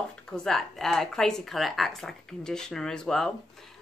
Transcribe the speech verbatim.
because that uh, Crazy Colour acts like a conditioner as well.